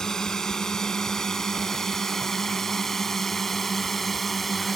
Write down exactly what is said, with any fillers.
(no speech)